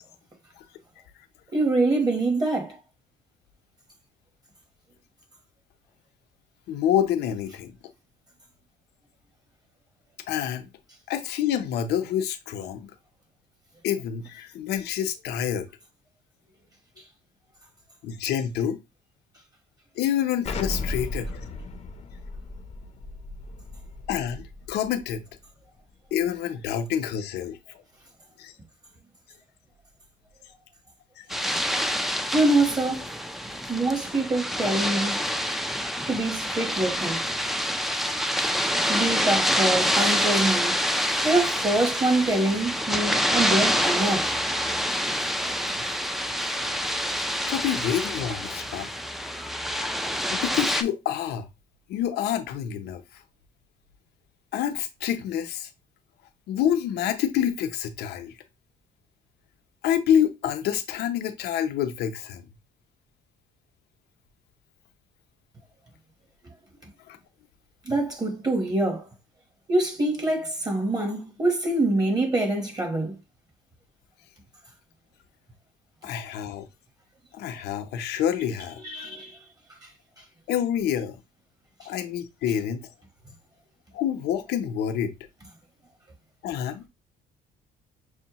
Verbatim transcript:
You really believe that? More than anything. And I see a mother who is strong even when she's tired, gentle even when frustrated, and committed even when doubting herself. You know, sir, most people tell me to be strict with him. Be tougher, control me. You're the first one telling me I'm doing enough. To be really honest, man, because you are, you are doing enough. And strictness won't magically fix a child. I believe understanding a child will fix him. That's good to hear. You speak like someone who has seen many parents struggle. I have, I have, I surely have. Every year, I meet parents who walk in worried and